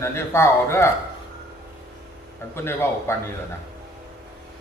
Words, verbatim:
นั่นได้เฝ้าเด้อมันเพิ่นได้เว้าปานนี้แล้วนะ